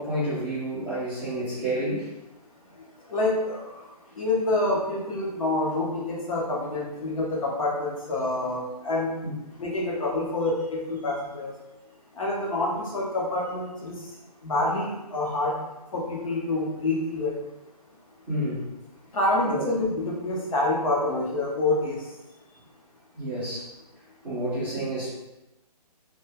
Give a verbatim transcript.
point of view, are you saying it's scary? Like uh, even the people with no no tickets are coming and filling up the compartments uh, and making a trouble for the ticketful passengers. And in the non-reserved compartments, it is barely uh, hard for people to breathe even. Hmm. Traveling itself is becoming a scary part over here over these. Yes. What you're saying is